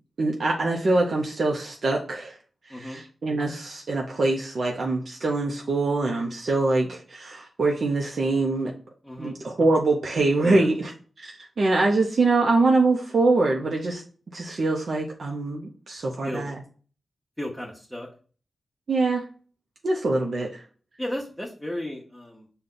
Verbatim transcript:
and I, and I feel like I'm still stuck Mhm. in a s- in a place like I'm still in school and I'm still like working the same Mhm. horrible pay Yeah. rate. And I just, you know, I want to move forward, but it just just feels like I'm so far Feel back. feel kinda stuck. Yeah, just a little bit. Yeah, that's that's very, um